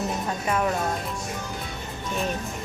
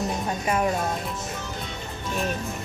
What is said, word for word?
หนึ่งพันเก้าร้อยโอเค